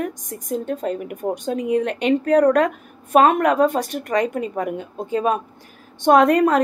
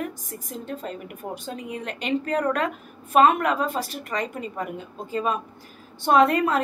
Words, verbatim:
Six into five into four. So நீங்கள் இதில் என்பிஆரோட ஃபார்முலாவை ஃபஸ்ட்டு ட்ரை பண்ணி பாருங்கள், ஓகேவா? ஸோ அதே மாதிரி